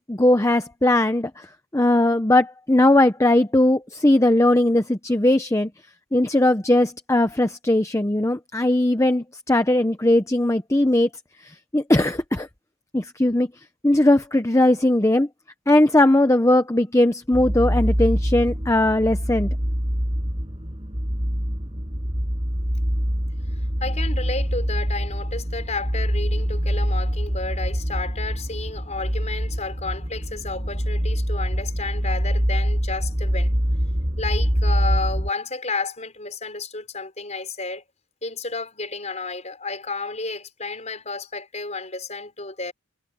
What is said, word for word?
go as planned. Uh, but now I try to see the learning in the situation instead of just uh, frustration. You know, I even started encouraging my teammates. Excuse me, instead of criticizing them, and somehow the work became smoother and the tension uh, lessened. I can relate to that. I noticed that after reading To Kill a Mockingbird, I started seeing arguments or conflicts as opportunities to understand rather than just win. Like uh, once a classmate misunderstood something I said, instead of getting annoyed, I calmly explained my perspective and listened to them.